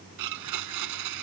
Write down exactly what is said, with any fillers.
(no speech)